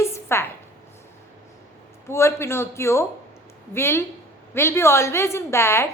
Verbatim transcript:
is fat. Poor Pinocchio will will be always in bad